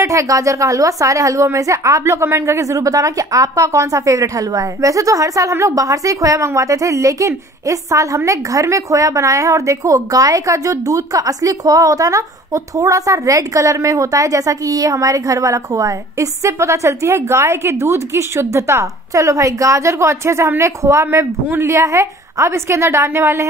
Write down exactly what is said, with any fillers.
है गाजर का हलवा सारे हलवों में से। आप लोग कमेंट करके जरूर बताना कि आपका कौन सा फेवरेट हलवा है। वैसे तो हर साल हम लोग बाहर से ही खोया मंगवाते थे, लेकिन इस साल हमने घर में खोया बनाया है। और देखो गाय का जो दूध का असली खोआ होता है ना, वो थोड़ा सा रेड कलर में होता है, जैसा कि ये हमारे घर वाला खोआ है। इससे पता चलती है गाय के दूध की शुद्धता। चलो भाई, गाजर को अच्छे से हमने खोआ में भून लिया है। अब इसके अंदर डालने वाले हैं